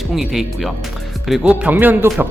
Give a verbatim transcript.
시공이 돼 있고요. 그리고 벽면도 벽